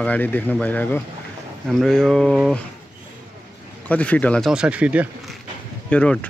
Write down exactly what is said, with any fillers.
अगाडि देख्नु भइरहेको हाम्रो यो कति फिट होला चौसठी फिट यो यो रोड